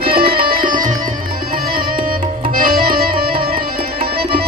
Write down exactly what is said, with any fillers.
(no speech)